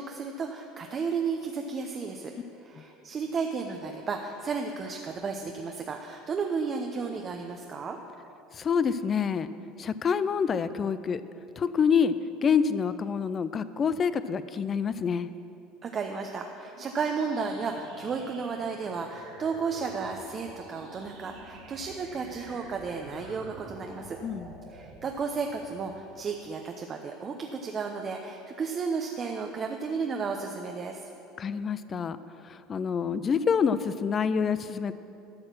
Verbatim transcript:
すると偏りに気づきやすいです。知りたいテーマがあればさらに詳しくアドバイスできますが、どの分野に興味がありますか？そうですね。社会問題や教育、特に現地の若者の学校生活が気になりますね。わかりました。社会問題や教育の話題では、投稿者が生徒か大人か、都市部か地方かで内容が異なります。うん、学校生活も地域や立場で大きく違うので、複数の視点を比べてみるのがおすすめです。わかりました。あの授業の進む内容や進め